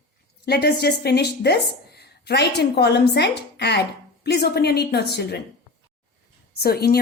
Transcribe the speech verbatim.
Let us just finish this. Write in columns and add. Please open your neat notes, children. So in your